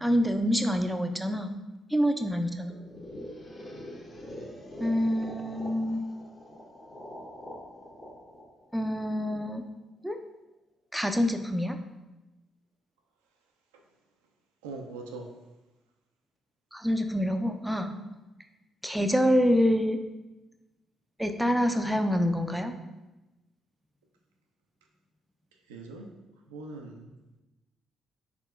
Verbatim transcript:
아닌데 음식 아니라고 했잖아. 피머진 아니잖아. 음... 음... 응? 가전제품이야? 어, 맞아. 가전제품이라고? 아, 계절에 따라서 사용하는 건가요? 계절? 그거는